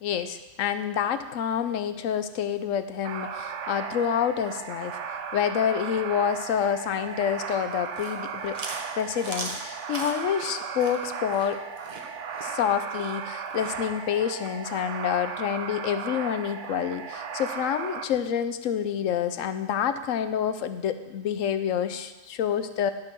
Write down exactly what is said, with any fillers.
Yes, and that calm nature stayed with him uh, throughout his life. Whether he was a scientist or the pre- pre- president, he always spoke spo- softly, listening patience and uh, treating everyone equally. So, from children to leaders, and that kind of d- behavior sh- shows the